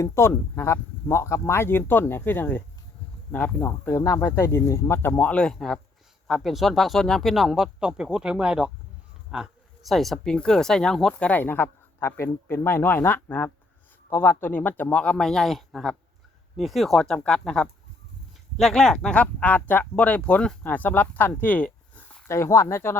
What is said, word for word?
ยืนต้นนะครับเหมาะกับไม้ยืนต้นเนี่ยคือจังซี่นะครับพี่น้องเติมน้ำไว้ใต้ดินนี่มันจะเหมาะเลยนะครับถ้าเป็นส่วนผักส่วนหยังพี่น้องบ่ต้องไปขุดให้เมื่อยดอกอ่ะใส่สปริงเกอร์ใส่หยังฮดก็ได้นะครับถ้าเป็นเป็นไม้น้อยนะนะครับเพราะว่าตัวนี้มันจะเหมาะกับไม้ใหญ่นะครับนี่คือข้อจำกัดนะครับแรกๆนะครับอาจจะบ่ได้ผลอ่าสำหรับท่านที่ใจห้วนนะเจ้า